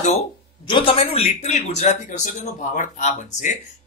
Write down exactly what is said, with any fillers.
દો જો તમે એનું લિટરલ ગુજરાતી કરશો તો એનો ભાવાર્થ આ બનશે